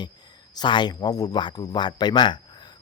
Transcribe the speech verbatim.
ทรายหัววูดวาดวูดวาดไปมา